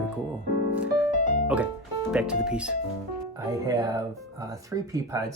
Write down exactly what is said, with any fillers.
Cool. Okay, back to the piece. I have uh, three pea pods